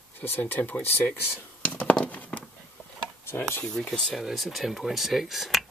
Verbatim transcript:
So it's saying ten point six. So actually we could set this at ten point six.